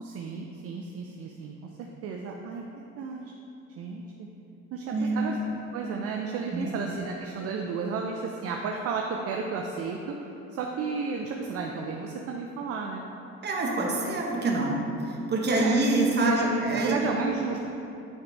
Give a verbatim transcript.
Sim, sim, sim, sim, sim, com certeza. Ah, é verdade. Gente, não tinha pensado É. nessa coisa, né, não tinha nem pensado, assim, na questão das duas. Realmente, assim: "Ah, pode falar que eu quero, que eu aceito", só que eu não tinha pensado: "Ah, então deixa você também falar, né". É, mas pode ser, por que não? Porque É, aí, sabe, na verdade é o aí mais justo.